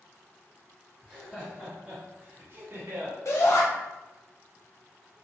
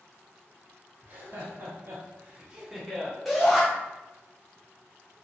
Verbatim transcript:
Yeah.